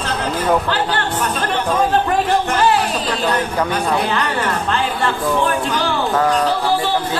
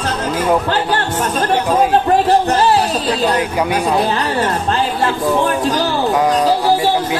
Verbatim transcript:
Namihaw pa rin ang breakaway. Breakaway kami haw. Ayan, five laps more to go. Go, go, go.